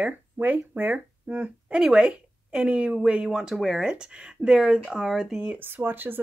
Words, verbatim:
way, where, mm. anyway, any way you want to wear it. There are the swatches